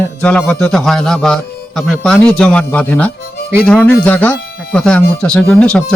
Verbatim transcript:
জলাবদ্ধতা হয় না বা আপনার পানি জমাট বাঁধে না, এই ধরনের জায়গা এক কথায় আঙ্গুর চাষের জন্য সবচেয়ে